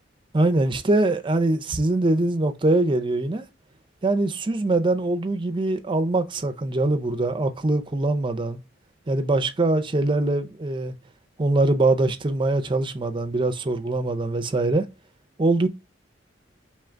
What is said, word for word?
Aynen işte hani sizin dediğiniz noktaya geliyor yine. Yani süzmeden olduğu gibi almak sakıncalı burada. Aklı kullanmadan yani başka şeylerle e, onları bağdaştırmaya çalışmadan biraz sorgulamadan vesaire. Olduğu